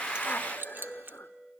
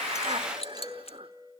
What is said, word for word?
(no speech)